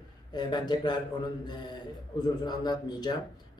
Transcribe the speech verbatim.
Ben tekrar onun uzun uzun anlatmayacağım.